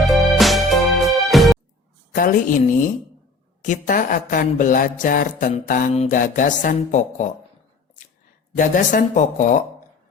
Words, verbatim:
Kali ini kita akan belajar tentang gagasan pokok. Gagasan pokok